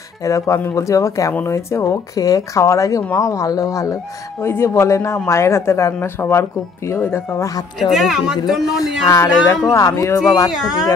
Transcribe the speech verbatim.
এ দেখো আমি বলছি বাবা কেমন হয়েছে, ও খেয়ে খাওয়ার আগে মা ভালো ভালো, ওই যে বলে না মায়ের হাতে রান্না সবার খুব প্রিয়। ওই দেখো আমার হাতটা দেখে দিল। আর এই দেখো আমিও বাবা